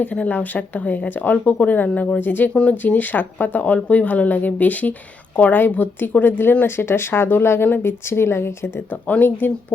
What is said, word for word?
এখানে লাউ শাকটা হয়ে গেছে, অল্প করে রান্না করেছি। যে কোনো জিনিস শাক পাতা অল্পই ভালো লাগে, বেশি কড়াই ভর্তি করে দিলে না সেটা স্বাদও লাগে না, বিচ্ছিরি লাগে খেতে। তো অনেক দিন